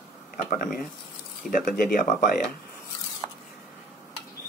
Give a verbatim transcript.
apa namanya tidak terjadi apa-apa ya.